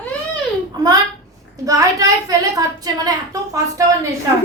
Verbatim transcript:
আমার গায়ে টায়ে ফেলে খাচ্ছে, মানে এত ফাস্ট আওয়ার নেশা।